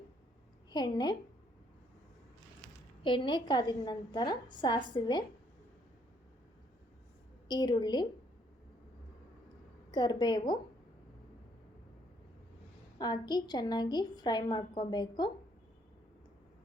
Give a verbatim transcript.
ಎಣ್ಣೆ ಎಣ್ಣೆ ಕಾದಿದ ನಂತರ ಸಾಸಿವೆ, ಈರುಳ್ಳಿ, ಕರಿಬೇವು ಹಾಕಿ ಚೆನ್ನಾಗಿ ಫ್ರೈ ಮಾಡ್ಕೋಬೇಕು.